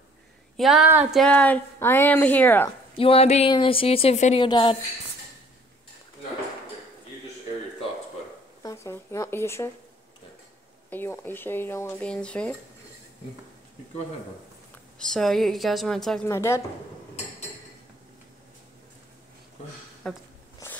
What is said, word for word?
Yeah, Dad, I am a hero. You want to be in this YouTube video, Dad? No, you just air your thoughts, bud. Okay, you, you sure? Yeah. Are you, are you sure you don't want to be in this video? Mm. Go ahead, bud. So, you, you guys want to talk to my dad? Go ahead. Okay.